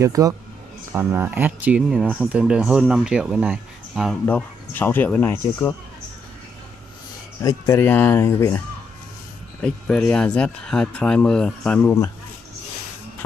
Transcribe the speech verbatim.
chưa cước. Còn S chín thì nó tương đương hơn năm triệu bên này, à, đâu sáu triệu bên này chưa cước. Xperia này quý vị này, Xperia Z hai Primer Premium này.